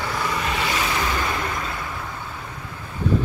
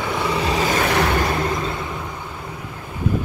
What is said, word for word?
(no speech)